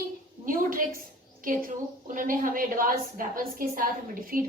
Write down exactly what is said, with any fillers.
new tricks के through उन्होंने हमें एडवांस वेपन्स के साथ हमें डिफीट